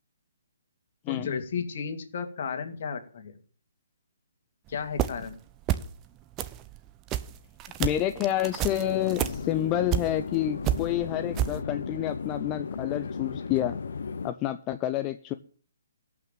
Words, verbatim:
तो हम्म Jersey change का कारण क्या रखा गया? क्या है कारण? मेरे ख्याल से सिंबल है कि कोई हर एक कंट्री ने अपना अपना कलर चूज किया, अपना अपना कलर एक चू